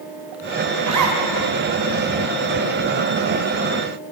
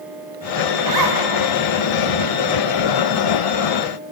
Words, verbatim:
(no speech)